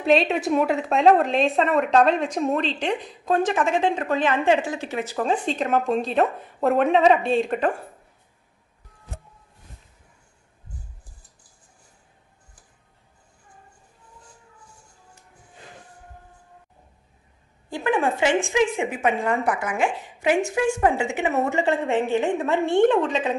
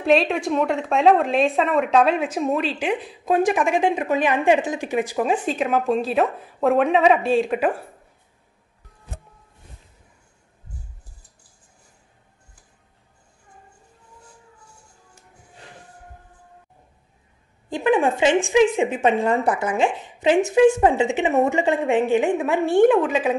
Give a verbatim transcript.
Plate வச்சு மூடுறதுக்கு பதிலாக ஒரு லேசான ஒரு டவல் வச்சு மூடிட்டு கொஞ்சம் கதகதன்னு இருக்கும் இல்லையா, அந்த இடத்துல தூக்கி வச்சுக்கோங்க. சீக்கிரமாக பொங்கிடும். ஒரு ஒன் ஹவர் அப்படியே இருக்கட்டும். இப்போ நம்ம ஃப்ரெஞ்ச் ஃப்ரைஸ் எப்படி பண்ணலான்னு பார்க்கலாங்க. ஃப்ரெஞ்ச் ஃப்ரைஸ் பண்ணுறதுக்கு நம்ம உருளைக்கிழங்கு வேங்கையில் இந்த மாதிரி நீல உருளைக்கிழங்கு